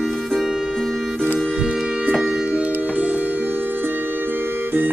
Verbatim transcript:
(no speech)